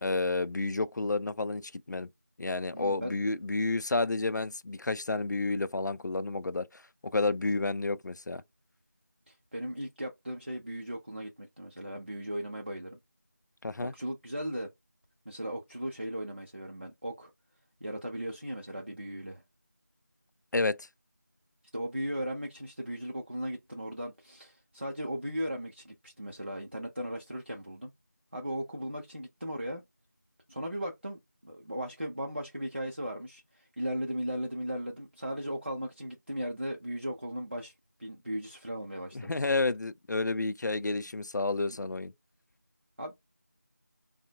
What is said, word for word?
Eee, büyücü okullarına falan hiç gitmedim. Yani Hımm, o ben büyü büyüyü sadece ben s birkaç tane büyüyle falan kullandım o kadar. O kadar büyü bende yok mesela. benim ilk yaptığım şey büyücü okuluna gitmekti mesela. Ben büyücü oynamaya bayılırım. Hı hı. Okçuluk güzel de mesela okçuluğu şeyle oynamayı seviyorum ben. Ok yaratabiliyorsun ya mesela bir büyüyle. Evet. İşte o büyüyü öğrenmek için işte büyücülük okuluna gittim. Oradan sadece o büyüyü öğrenmek için gitmiştim mesela. İnternetten araştırırken buldum. Abi o oku bulmak için gittim oraya. Sonra bir baktım başka bambaşka bir hikayesi varmış. İlerledim, ilerledim, ilerledim. Sadece ok almak için gittiğim yerde büyücü okulunun baş bir büyücüsü falan olmaya başlamıştım. Evet, öyle bir hikaye gelişimi sağlıyor sana oyun. Abi